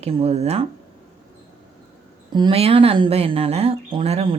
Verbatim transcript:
வைக்கும்போது தான் உண்மையான அன்பை என்னால் உணர முடியும்.